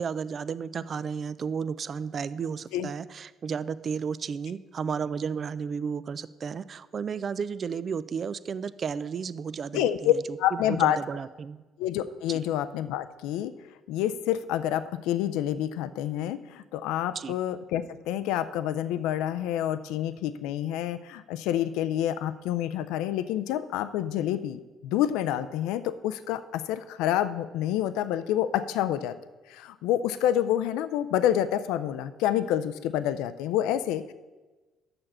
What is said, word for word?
अगर ज़्यादा मीठा खा रहे हैं तो वो नुकसानदायक भी हो सकता जी। है। ज़्यादा तेल और चीनी हमारा वज़न बढ़ाने में भी वो कर सकता है और मेरे ख़्याल से जो जलेबी होती है उसके अंदर कैलोरीज़ बहुत ज़्यादा नहीं, होती ये हैं जो जो कि आपने बहुत ज़्यादा बात बढ़ाती हैं। ये जो ये जी। जो आपने बात की, ये सिर्फ़ अगर आप अकेली जलेबी खाते हैं, तो आप जी। कह सकते हैं कि आपका वज़न भी बढ़ा है और चीनी ठीक नहीं है, शरीर के लिए आप क्यों मीठा खा रहे हैं। लेकिन जब आप जलेबी दूध में डालते हैं तो उसका असर ख़राब हो नहीं होता बल्कि वो अच्छा हो जाता है। वो उसका जो वो है ना वो बदल जाता है फ़ॉर्मूला, केमिकल्स उसके बदल जाते हैं। वो ऐसे